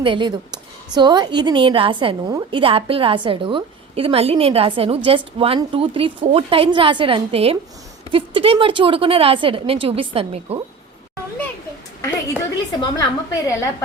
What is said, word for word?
తెలీదు. సో ఇది నేను రాశాను, ఇది యాపిల్ రాశాడు, ఇది మళ్ళీ నేను రాశాను. Just one two three four times రాశాడు అంతే. ఫిఫ్త్ టైం వాడు చూడకుండా రాశాడు. నేను చూపిస్తాను మీకు. ఇది వదిలేస్తే మామూలు అమ్మ పేరు ఎలా